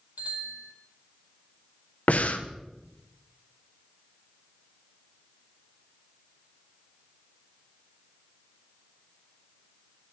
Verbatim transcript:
(no speech)